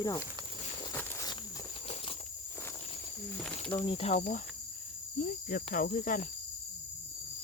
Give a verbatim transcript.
พี่น้องดอกนี้เท่าปะเกือบเท่าคือกัน